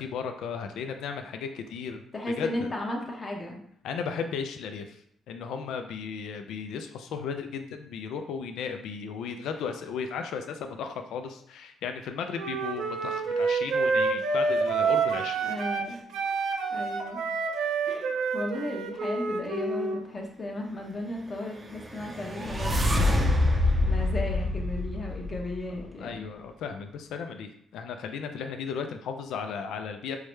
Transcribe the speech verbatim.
في بركة، هتلاقينا بنعمل حاجات كتير تحس ان انت بجد. عملت حاجة. انا بحب عيش الارياف، ان هم بي... بيصحوا الصبح بدري جدا، بيروحوا وينا... بي... ويتغدوا أس... ويتعشوا اساسا متاخر خالص. يعني في المغرب بيبقوا متأخ... متعشين ونايمين بعد قرب العشاء. ايوه، ايوه. والله الحياة البدائية برضه تحس مهما الدنيا اتطورت تحس انها كان ليها برضه مزايا كده، ليها وايجابيات يعني. ايوه فاهمك، بس هنعمل ايه؟ احنا خلينا في اللي احنا فيه دلوقتي، نحافظ على على البيئه